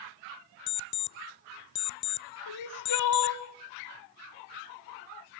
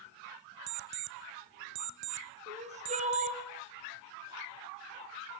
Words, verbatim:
(no speech)